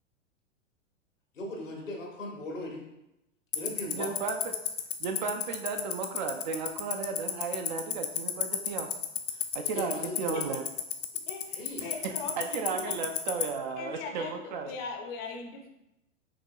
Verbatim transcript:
Yo ko dinga denga kon bolo ni. Jen pan pe jen pan pe da Democrat denga kon ada da ngai da ka chini ko jatio. Achira jatio la. Achira ke laptop ya Democrat. We are we are